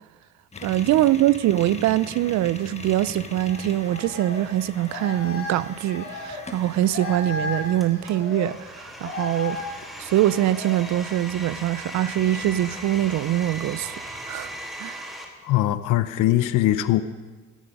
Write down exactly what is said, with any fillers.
呃，英文歌曲我一般听的就是比较喜欢听，我之前就很喜欢看港剧，然后很喜欢里面的英文配乐，然后，所以我现在听的都是基本上是二十一世纪初那种英文歌曲。啊，二十一世纪初。